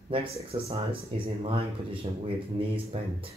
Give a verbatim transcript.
Next exercise is in lying position with knees bent.